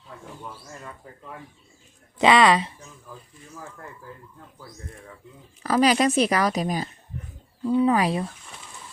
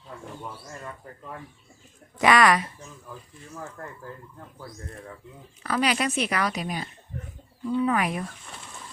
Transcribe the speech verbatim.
บอกให้รักไปก่อนจ้าเอาชีมาใส่ไปน้ำคนก็ได้แบบนี้เอาแม่ทั้งสี่ก็เอาแต่แม่หน่อยอยู่